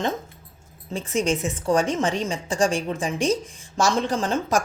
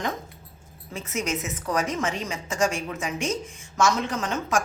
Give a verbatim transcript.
మనం మిక్సీ వేసేసుకోవాలి. మరీ మెత్తగా వేయకూడదండి. మామూలుగా మనం